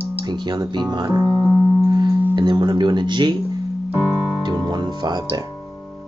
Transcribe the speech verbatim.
pinky on the B minor. And then when I'm doing a G, doing one and five there.